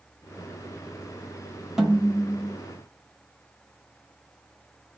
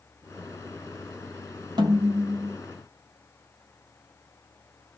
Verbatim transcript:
(no speech)